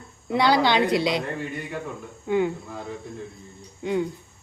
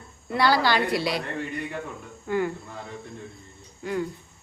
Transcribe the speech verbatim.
ഇന്നാളും കാണിച്ചില്ലേ?